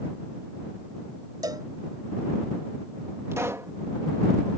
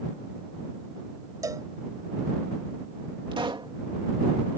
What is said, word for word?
(no speech)